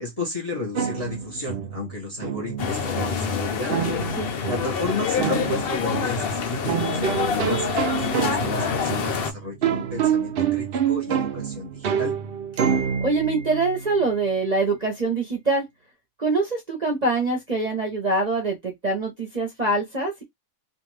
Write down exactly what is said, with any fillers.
Es posible reducir la difusión, aunque los algoritmos como la seguridad, plataformas han puesto alianzas más efectivas que las personas desarrollen pensamiento crítico y educación digital. Oye, me interesa lo de la educación digital. ¿Conoces tú campañas que hayan ayudado a detectar noticias falsas?